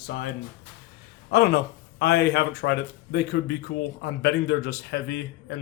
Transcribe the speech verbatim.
side. And I don't know. I haven't tried it. They could be cool. I'm betting they're just heavy and